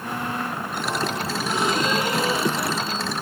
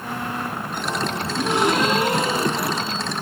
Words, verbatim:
(no speech)